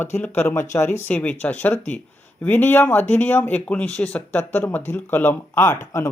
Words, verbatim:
मधील कर्मचारी सेवेच्या शर्ती विनियम अधिनियम एकोणीसशे सत्याहत्तर मधील कलम आठ